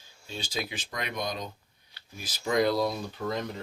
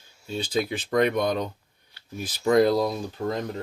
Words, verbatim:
You just take your spray bottle and you spray along the perimeter